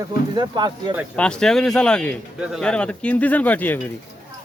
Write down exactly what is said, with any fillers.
পাঁচ টাকা করে বেচা লাগে কিনতেছেন কয় টাকা করে?